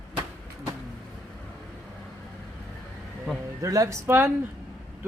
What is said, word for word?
Uh, their lifespan